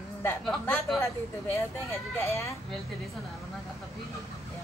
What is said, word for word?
Enggak pernah tuh waktu itu B L T enggak juga ya? B L T desa enggak pernah Kak, tapi